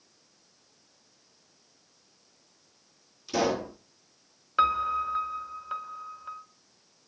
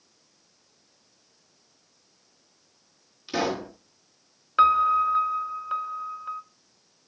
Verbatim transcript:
(no speech)